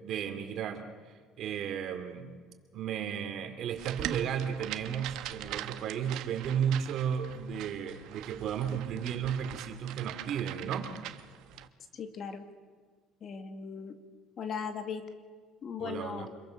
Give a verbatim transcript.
de emigrar. Eh, me, el estatus legal que tenemos en el otro país depende mucho de, de que podamos cumplir bien los requisitos que nos piden, ¿no? Sí, claro. Em, hola, David. Hola, Bueno, hola.